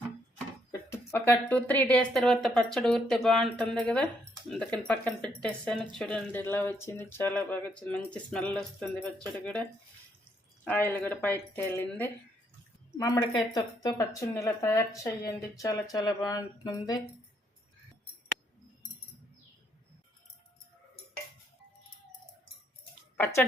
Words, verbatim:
ఒక two three days తర్వాత పచ్చడి ఊరితే బాగుంటుంది కదా, అందుకని పక్కన పెట్టేసాను. చూడండి ఇలా వచ్చింది, చాలా బాగా వచ్చింది, మంచి స్మెల్ వస్తుంది. పచ్చడి కూడా ఆయిల్ కూడా పైకి తేలింది. మామిడికాయ తొక్కుతో పచ్చడిని ఇలా తయారు చేయండి, చాలా చాలా బాగుంటుంది. పచ్చడి